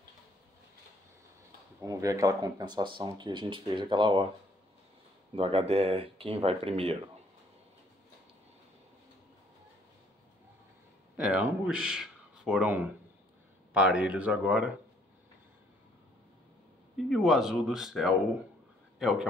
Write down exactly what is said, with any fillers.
Vamos ver aquela compensação que a gente fez aquela hora do H D R. Quem vai primeiro? É, ambos foram parelhos agora. E o azul do céu é o que